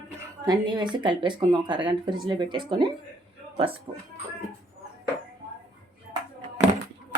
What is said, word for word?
అన్నీ వేసి కలిపేసుకుందాం. ఒక అరగంట ఫ్రిడ్జ్లో పెట్టేసుకొని పసుపు